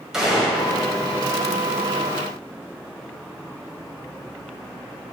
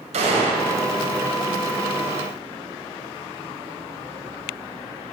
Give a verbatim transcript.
(no speech)